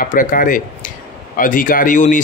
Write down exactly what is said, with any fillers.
આ પ્રકારે અધિકારીઓની